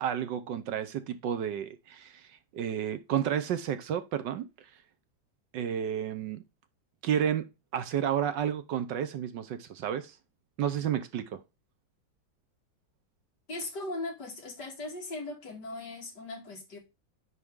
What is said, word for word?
algo contra ese tipo de... eh, contra ese sexo, perdón, eh, quieren hacer ahora algo contra ese mismo sexo, ¿sabes? No sé si me explico. Es como una cuestión, estás, estás diciendo que no es una cuestión